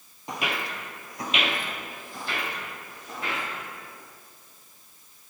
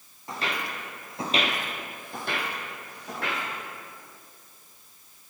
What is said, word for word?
(no speech)